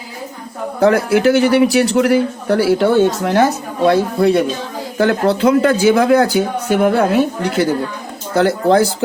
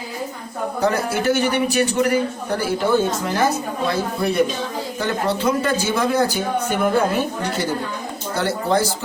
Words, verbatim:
তাহলে এটাকে যদি আমি চেঞ্জ করে দিই তাহলে এটাও এক্স মাইনাস ওয়াই হয়ে যাবে। তাহলে প্রথমটা যেভাবে আছে সেভাবে আমি লিখে দেবো। তাহলে ওয়াই